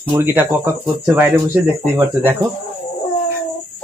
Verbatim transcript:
মুরগিটা cock cock করছে বাইরে বসে, দেখতেই পাচ্ছ। দেখো